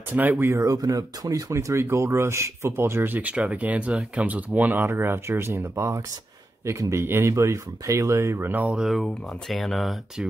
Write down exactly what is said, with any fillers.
Tonight we are opening up twenty twenty-three Gold Rush Football Jersey Extravaganza. Comes with one autographed jersey in the box. It can be anybody from Pele, Ronaldo, Montana, to